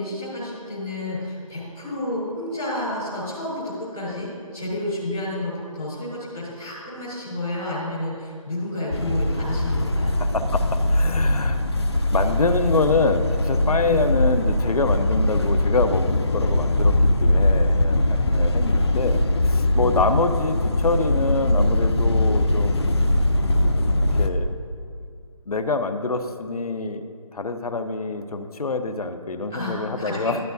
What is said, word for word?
시작하실 때는 백 프로 혼자서 처음부터 끝까지 재료를 준비하는 것부터 설거지까지 다 끝마치신 거예요? 아니면은 누군가의 도움을 받으신 건가요? 만드는 거는 사실 빠에야는 이제 제가 만든다고 제가 먹을 거라고 만들었기 때문에 했는데, 뭐 나머지 뒤처리는 아무래도 좀 이렇게 내가 만들었으니 다른 사람이 좀 치워야 되지 않을까 이런 생각을 하다가